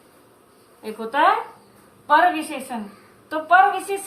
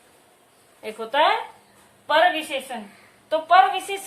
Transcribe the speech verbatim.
एक होता है पर विशेषण। तो पर विशेषण